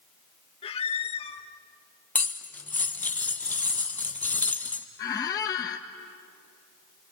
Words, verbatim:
(no speech)